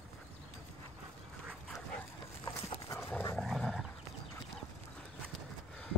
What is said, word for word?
(no speech)